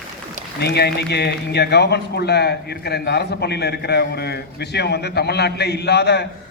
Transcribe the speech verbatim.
நீங்கள் இன்றைக்கி இங்கே கவர்மெண்ட் ஸ்கூலில் இருக்கிற இந்த அரசு பள்ளியில் இருக்கிற ஒரு விஷயம் வந்து தமிழ்நாட்டிலே இல்லாத